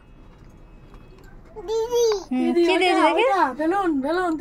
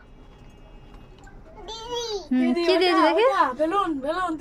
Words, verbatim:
দিদি কি দিয়েছে দেখে বেলুন বেলুন